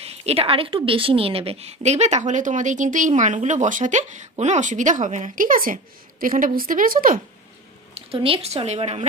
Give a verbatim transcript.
এটা আরেকটু বেশি নিয়ে নেবে, দেখবে তাহলে তোমাদের কিন্তু এই মানগুলো বসাতে কোনো অসুবিধা হবে না, ঠিক আছে? তো এখানটা বুঝতে পেরেছো তো? তো নেক্সট চলো এবার আমরা